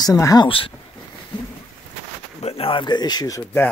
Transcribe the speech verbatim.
in the house. But now I've got issues with that.